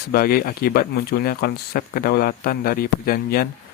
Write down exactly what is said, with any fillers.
sebagai akibat munculnya konsep kedaulatan dari perjanjian